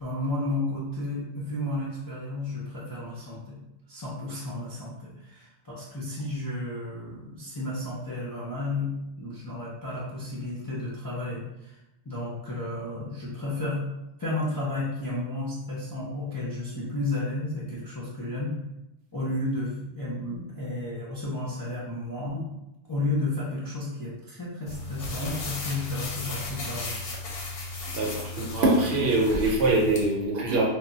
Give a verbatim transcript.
Bah, moi, de mon côté, vu mon expérience, je préfère la santé, cent pour cent la santé. Parce que si je, si ma santé elle va mal, je n'aurai pas la possibilité de travailler. Donc, euh, je préfère faire un travail qui est moins stressant, auquel je suis plus à l'aise et quelque chose que j'aime, au lieu de f- et, et recevoir un salaire moins, au lieu de faire quelque chose qui est très très stressant, auquel je vais recevoir plus d'argent. D'accord, je comprends. Après, euh, des fois, il y a des, il y a plusieurs